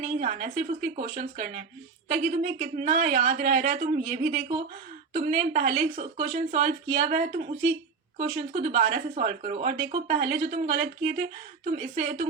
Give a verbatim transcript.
नहीं जाना है, सिर्फ उसके क्वेश्चंस करने हैं ताकि तुम्हें कितना याद रह रहा है। तुम ये भी देखो, तुमने पहले क्वेश्चन सॉल्व किया हुआ है, तुम उसी क्वेश्चंस को दोबारा से सॉल्व करो और देखो पहले जो तुम गलत किए थे तुम इससे तुम